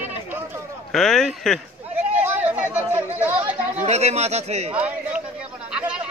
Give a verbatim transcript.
है